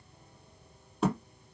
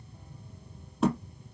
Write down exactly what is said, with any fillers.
(no speech)